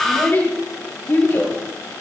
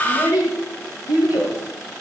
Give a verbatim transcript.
Ready? Here we go.